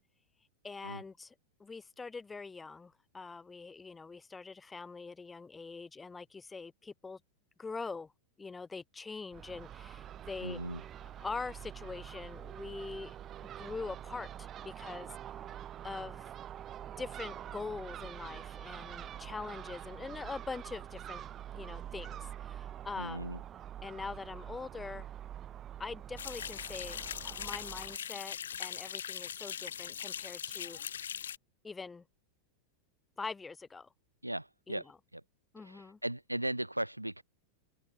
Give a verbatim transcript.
And we started very young. Uh, we, you know, we started a family at a young age, and like you say, people grow, you know, they change and they our situation, we grew apart because of different goals in life and challenges and, and a bunch of different, you know, things. Um, and now that I'm older, I definitely can say my mindset and everything is so different compared to even five years ago, Yeah. you Yep. know? Yep. Mhm. And and then the question becomes